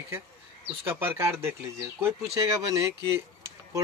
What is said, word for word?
ठीक है, उसका प्रकार देख लीजिए। कोई पूछेगा बने कि